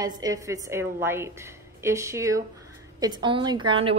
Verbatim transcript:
as if it's a light issue. It's only grounded